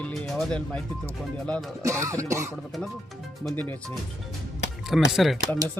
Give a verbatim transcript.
ಇಲ್ಲಿ ಯಾವುದೆಲ್ಲ ಮಾಹಿತಿ ತಿಳ್ಕೊಂಡು ಎಲ್ಲ ರೈತರಿಗೆ ಲೋನ್ ಕೊಡ್ಬೇಕನ್ನೋದು ಮುಂದಿನ ಯೋಚನೆ. ತಮ್ಮ ಹೆಸರು ತಮ್ಮ ಹೆಸರು